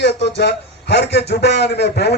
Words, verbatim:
तो हर के जुबान में